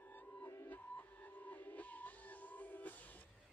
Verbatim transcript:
(no speech)